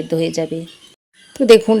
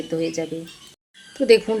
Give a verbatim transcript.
সেদ্ধ হয়ে যাবে। তো দেখুন